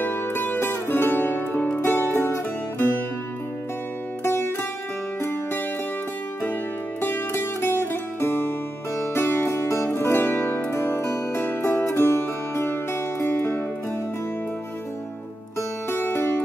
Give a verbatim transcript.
(no speech)